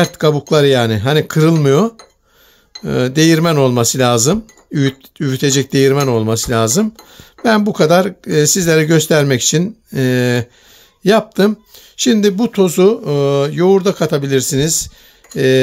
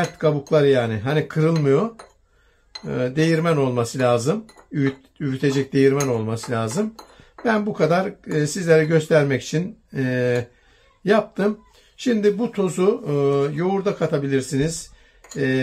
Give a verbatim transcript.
Sert kabukları yani. Hani kırılmıyor. Değirmen olması lazım. Üğüt, üğütecek değirmen olması lazım. Ben bu kadar sizlere göstermek için yaptım. Şimdi bu tozu yoğurda katabilirsiniz.